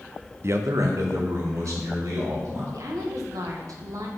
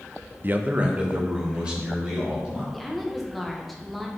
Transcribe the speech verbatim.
The other end of the room was nearly all black.